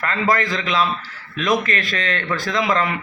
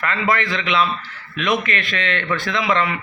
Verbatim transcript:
fan boys இருக்கலாம், லோகேஷ், இப்போ சிதம்பரம்,